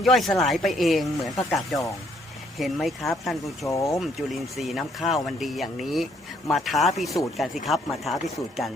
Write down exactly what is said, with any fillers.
ย่อยสลายไปเองเหมือนผักกาดดองเห็นไหมครับท่านผู้ชมจุลินทรีย์น้ำข้าวมันดีอย่างนี้มาท้าพิสูจน์กันสิครับมาท้าพิสูจน์กัน